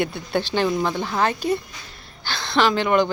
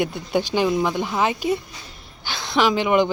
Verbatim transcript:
ಎದ್ದಿದ ತಕ್ಷಣ ಇವನ್ನ ಮೊದಲು ಹಾಕಿ ಆಮೇಲೆ ಒಳಗೆ